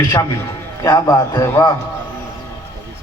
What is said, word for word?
शामिल हो। क्या बात है, वाह।